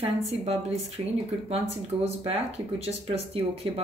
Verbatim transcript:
fancy bubbly screen. You could, once it goes back, you could just press the OK button.